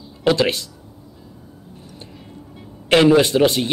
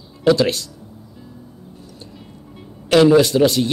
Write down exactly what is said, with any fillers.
o tres. En nuestro siguiente